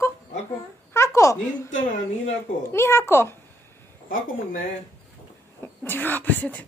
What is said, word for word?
ಹಾಕೋ ಹಾಕೋ ಹಾಕೋ ನೀನ್ ನೀನ್ ಹಾಕೋ ನೀ ಹಾಕೋ ಹಾಕೋ ಮಗನೇ ವಾಪಸ್